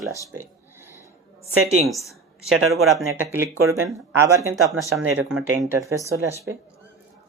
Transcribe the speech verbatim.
চলে আসবে। সেটিংস সেটার উপর আপনি একটা ক্লিক করবেন, আবার কিন্তু আপনার সামনে এরকম একটা ইন্টারফেস চলে আসবে।